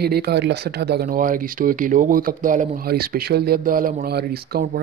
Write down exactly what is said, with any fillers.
මේ කාර්ය ලස්සට හදාගන්න ඔයාලගේ ස්ටෝර් එකේ ලෝගෝ එකක් දාලා මොනවා හරි ස්පෙෂල් දෙයක් දාලා මොනවා හරි ඩිස්කවුන්ට්